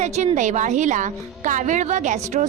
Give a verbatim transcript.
सचिन दैवाळ हिला कावीळ व गॅस्ट्रो